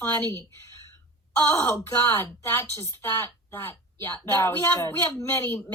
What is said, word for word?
funny. Oh God, that just, that, that, yeah, that, that we have, good. we have many,